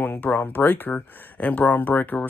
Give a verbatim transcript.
Braun Breaker, and Braun Breaker was